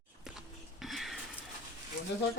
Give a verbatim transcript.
One is